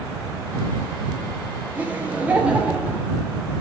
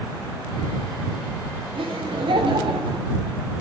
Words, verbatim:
(no speech)